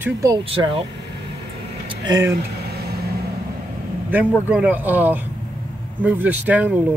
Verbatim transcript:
two bolts out, and then we're going to uh, move this down a little.